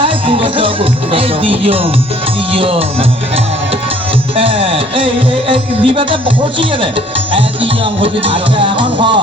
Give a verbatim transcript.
দিবাতে বসিয়ে দেয় এখন